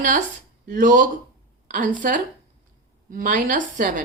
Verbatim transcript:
minus log answer minus seven.